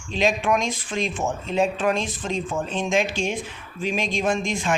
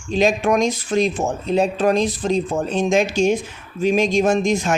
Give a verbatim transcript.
electron is free fall, electron is free fall. In that case we may given this height